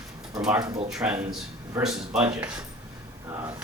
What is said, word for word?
remarkable trends versus budget. Uh,